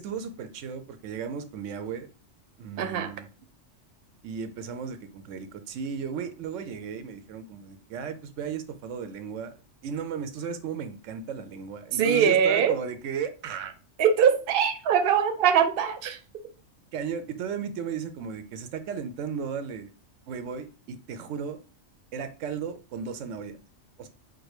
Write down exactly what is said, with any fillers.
Estuvo súper chido porque llegamos con mi abue. Ajá. mm, y empezamos de que con clericotillo, güey. Luego llegué y me dijeron como de que, ay, pues ve ahí estofado de lengua. Y no mames, tú sabes cómo me encanta la lengua. Sí, Entonces yo estaba como ¿eh? de que, ¡ah! Entonces, sí, me voy a atragantar. Caño. Y todavía mi tío me dice como de que se está calentando, dale, güey, voy. Y te juro, era caldo con dos zanahorias. O sea,